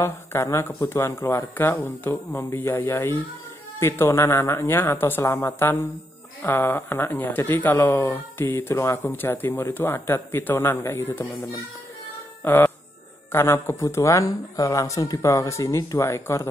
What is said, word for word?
karena kebutuhan keluarga untuk membiayai pitonan anaknya atau selamatan uh, anaknya. Jadi kalau di Tulungagung Jawa Timur itu adat pitonan kayak gitu teman-teman. Uh, karena kebutuhan uh, langsung dibawa ke sini dua ekor.